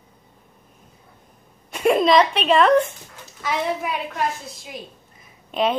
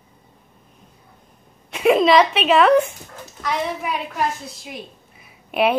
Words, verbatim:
Nothing else? I live right across the street. Yeah.